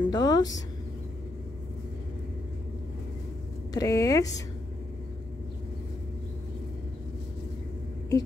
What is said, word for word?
dos, tres y